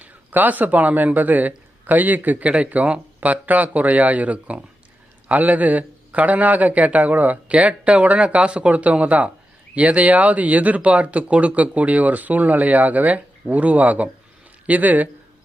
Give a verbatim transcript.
காசு பணம் என்பது கைக்கு கிடைக்கும், பற்றாக்குறையாக இருக்கும். அல்லது கடனாக கேட்டால் கூட கேட்ட உடனே காசு கொடுத்தவங்க தான் எதையாவது எதிர்பார்த்து கொடுக்கக்கூடிய ஒரு சூழ்நிலையாகவே உருவாகும். இது